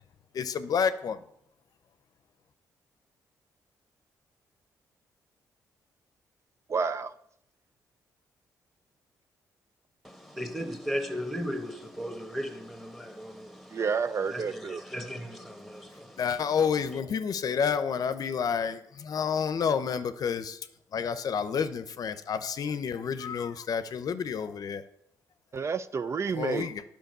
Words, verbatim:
It's a black woman. Wow. They said the Statue of Liberty was supposed to originally been a black woman. Yeah, I heard that's that too. That's getting into something else. Now, I always, when people say that one, I be like, I don't know, man, because like I said, I lived in France. I've seen the original Statue of Liberty over there. And that's the remake.